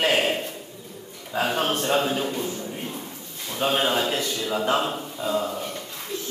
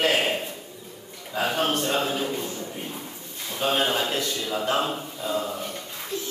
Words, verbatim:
L'argent nous sera venu aujourd'hui. On doit mettre dans la caisse chez la dame. Euh,